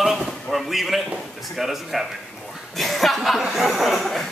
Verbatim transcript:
Or I'm leaving it. This guy doesn't have it anymore.